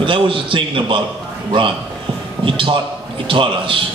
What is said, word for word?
But that was the thing about Ron. He taught, he taught us.